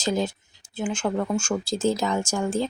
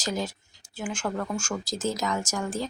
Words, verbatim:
ছেলের জন্য সব রকম সবজি দিয়ে ডাল চাল দিয়ে